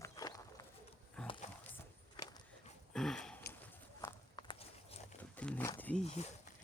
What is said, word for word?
Тут і медвіги.